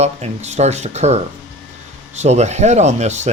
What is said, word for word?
up and starts to curve. So the head on this thing